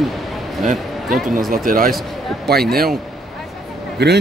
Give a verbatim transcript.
né? Tanto nas laterais, o painel grande.